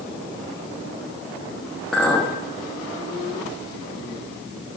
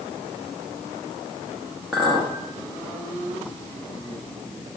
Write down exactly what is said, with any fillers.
(no speech)